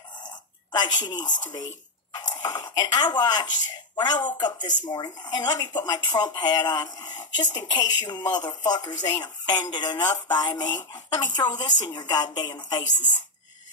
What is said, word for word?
like she needs to be. And I watched, when I woke up this morning, and let me put my Trump hat on, just in case you motherfuckers ain't offended enough by me, let me throw this in your goddamn faces.